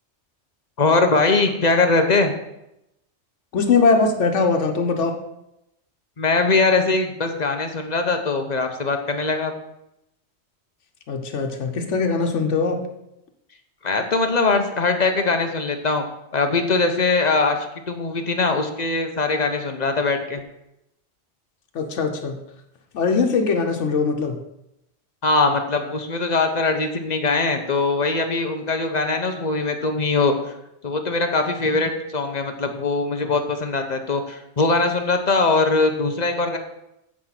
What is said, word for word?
और भाई क्या कर रहे थे? कुछ नहीं भाई, बस बैठा हुआ था। तुम बताओ। मैं भी यार ऐसे ही बस गाने सुन रहा था तो फिर आपसे बात करने लगा। अच्छा अच्छा, किस तरह के गाना सुनते हो आप? मैं तो मतलब हर हर टाइप के गाने सुन लेता हूँ। और अभी तो जैसे अ, आशिकी टू मूवी थी ना, उसके सारे गाने सुन रहा था बैठ के। अच्छा अच्छा, अरिजीत सिंह के गाने सुन रहे हो मतलब? हाँ मतलब उसमें तो ज्यादातर अरिजीत सिंह ने गाए हैं, तो वही अभी उनका जो गाना है ना उस मूवी में, तुम ही हो। तो वो तो मेरा काफी फेवरेट सॉन्ग है, मतलब वो मुझे बहुत पसंद आता है, तो वो गाना सुन रहा था। और दूसरा एक और